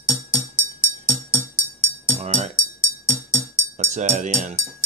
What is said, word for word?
All right, let's add in